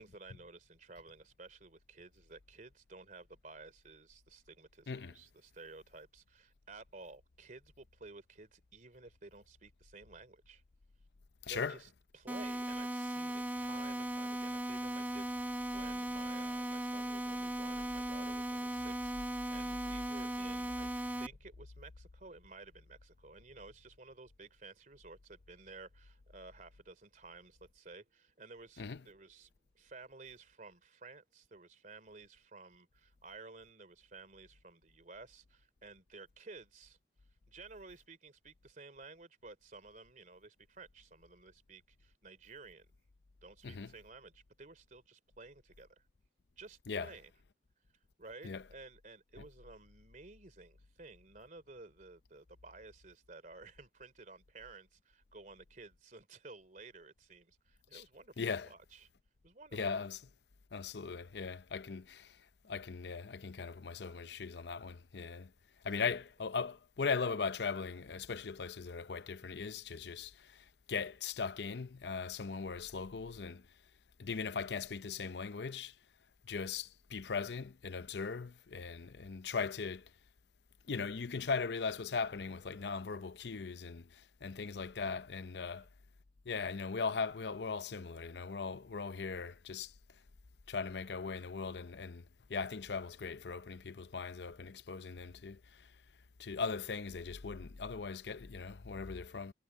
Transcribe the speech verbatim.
things that I notice in traveling, especially with kids, is that kids don't have the biases, the stigmatisms, Mm-mm. the stereotypes at all. Kids will play with kids even if they don't speak the same language. They sure. just play, and I've seen it time and time again. I think of my kids when my, uh, my son was only one and my daughter was only six, and we were in, I think it was Mexico. It might have been Mexico. And, you know, it's just one of those big fancy resorts. I've been there uh, half a dozen times, let's say. And there was mm-hmm. there was families from France. There was families from Ireland. There was families from the U S. And their kids, generally speaking, speak the same language, but some of them, you know, they speak French. Some of them, they speak Nigerian. Don't speak mm-hmm. the same language. But they were still just playing together. Just yeah. playing. Right? Yeah. And and it was an amazing thing. None of the, the, the, the biases that are imprinted on parents go on the kids until later, it seems. And it was wonderful yeah. to watch. It was wonderful. Yeah, absolutely. Yeah, I can, I can, yeah, I can kind of put myself in my shoes on that one. Yeah. I mean, I, I what I love about traveling, especially to places that are quite different, is to just get stuck in uh, somewhere where it's locals, and even if I can't speak the same language, just be present and observe and, and try to, you know, you can try to realize what's happening with like nonverbal cues and, and things like that. And uh, yeah, you know, we all have, we all, we're all similar, you know, we're all, we're all here just trying to make our way in the world. And, and yeah, I think travel is great for opening people's minds up and exposing them to, to other things they just wouldn't otherwise get, you know, wherever they're from.